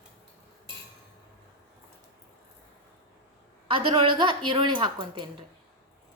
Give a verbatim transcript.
ಅದರೊಳಗೆ ಈರುಳ್ಳಿ ಹಾಕ್ಕೊಂತೇನೆ ರೀ.